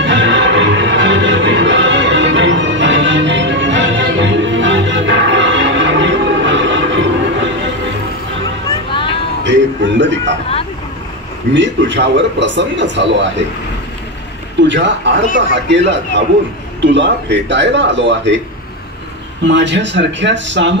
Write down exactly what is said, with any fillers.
हे पुंडलिका, मी तुझ्यावर प्रसन्न झालो आहे. तुझ्या आर्त हाकेला धावून तुला भेटायला आलो आहे. माझ्यासारख्या साम